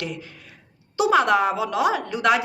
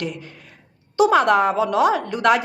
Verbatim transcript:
တယ်တို့မှသာဗောနော်လူသား